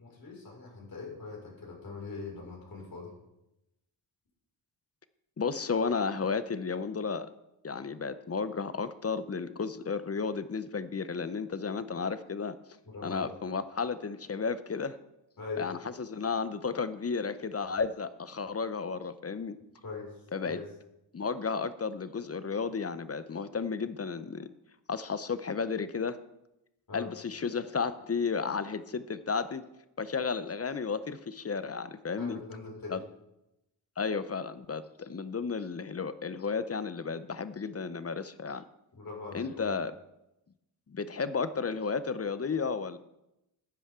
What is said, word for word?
ما قلتليش صحيح، انت ايه هواياتك كده؟ بتعمل ايه لما تكون فاضي؟ بص، هو انا هواياتي اليومين دول يعني بقت موجهه اكتر للجزء الرياضي بنسبه كبيره، لان انت زي ما انت عارف كده. برافو انا في عليك. مرحله الشباب كده. ايوه. يعني حاسس ان انا عندي طاقه كبيره كده، عايز اخرجها بره، فاهمني؟ كويس فبقيت كويس. موجه اكتر للجزء الرياضي، يعني بقيت مهتم جدا ان اصحى الصبح بدري كده، اه. البس الشوزه بتاعتي على الهيدسيت بتاعتي، واشغل الاغاني واطير في الشارع، يعني فاهمني؟ تعمل تنزل تجري. ايوه فعلا، بقت من ضمن الهلو- الهوايات يعني اللي بقت بحب جدا ان امارسها يعني. برافو عليك انت والله. بتحب اكتر الهوايات الرياضيه ولا